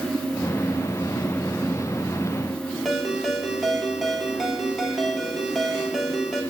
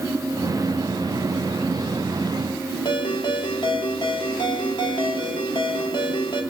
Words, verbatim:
(no speech)